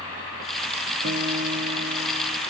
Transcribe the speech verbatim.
(no speech)